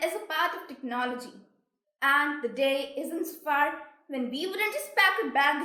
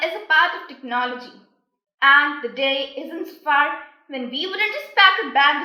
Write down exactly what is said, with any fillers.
is a part of technology, and the day isn't far when we wouldn't just pack a bag